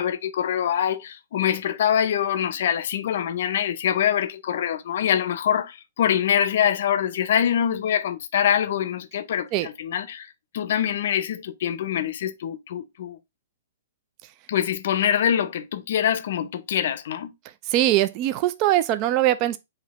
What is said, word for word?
a ver qué correo hay, o me despertaba yo, no sé, a las cinco de la mañana y decía, voy a ver qué correos, ¿no? Y a lo mejor por inercia a esa hora decías, ay, de una vez voy a contestar algo y no sé qué, pero pues al Sí. final tú también mereces tu tiempo y mereces tu, tu, tu, pues disponer de lo que tú quieras como tú quieras, ¿no? Sí, es y justo eso, no lo había pensado